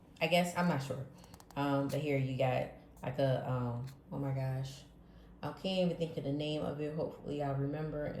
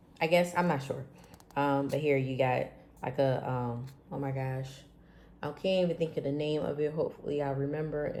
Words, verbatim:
I guess. I'm not sure. Um, but here you got like a, um, oh my gosh. I can't even think of the name of it. Hopefully I'll remember